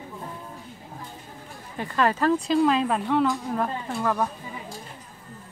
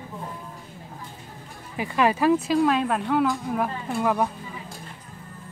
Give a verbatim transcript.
คล้ายๆทั้งเชียงใหม่บ้านเฮาเนาะเห็นบ่ถึงว่าบ่